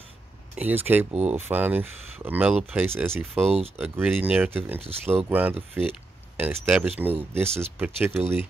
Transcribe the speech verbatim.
He is capable of finding a mellow pace as he folds a gritty narrative into slow grind to fit an established mood. This is particularly